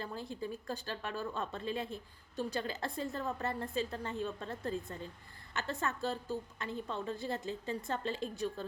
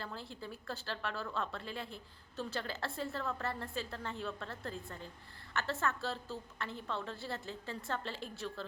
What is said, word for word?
त्यामुळे इथे मी custard powder वापरलेले आहे. तुमच्याकडे असेल तर वापरा, नसेल तर नाही वापरला तरी चालेल. आता साखर, तूप आणि ही पावडर जी घातली त्यांचं आपल्याला एकजीव करून